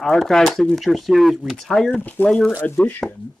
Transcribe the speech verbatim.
Archive Signature Series Retired Player Edition.